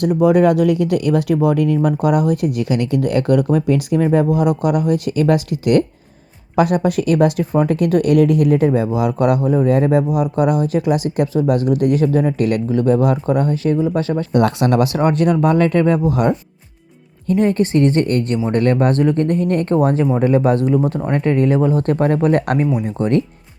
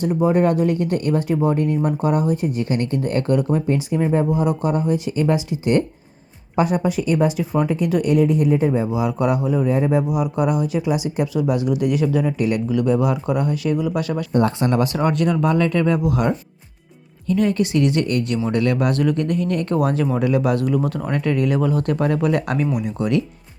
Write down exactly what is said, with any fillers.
আসলে বোর্ডের আদলে কিন্তু এই বাসটি বডি নির্মাণ করা হয়েছে, যেখানে কিন্তু একই রকমের পেন্ট স্কিমের ব্যবহারও করা হয়েছে এই বাসটিতে। পাশাপাশি এই বাসটির ফ্রন্টে কিন্তু এলইডি হেডলাইটের ব্যবহার করা হলেও রেয়ারে ব্যবহার করা হয়েছে ক্লাসিক ক্যাপসুল বাসগুলোতে যেসব ধরনের টেললাইটগুলো ব্যবহার করা হয় সেগুলো। পাশাপাশি লাক্সানা বাসের অরিজিনাল বার লাইটের ব্যবহার। হিনো একে সিরিজের এই যে মডেলের বাসগুলো কিন্তু হিনো একে ওয়ান যে মডেলের বাসগুলোর মতন অনেকটা রিলেবল হতে পারে বলে আমি মনে করি।